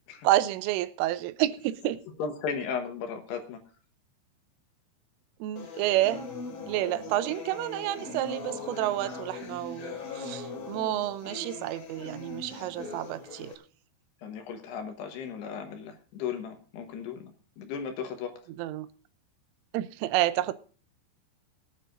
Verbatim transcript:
طاجين جيد طاجين. فطنتيني آه المرة القادمة. إمم، ياه! ليه لأ، طاجين كمان يعني سهل بس خضروات ولحمة و مو ماشي صعيب يعني ماشي حاجة صعبة كتير. يعني قُلت هاعمل طاجين والّا أعمل دولمة؟ ممكن دولمة، الدولمة بتاخد وقت. آه تاخد